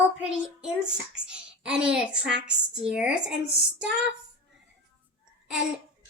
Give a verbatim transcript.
all pretty insects, and it attracts deers and stuff. And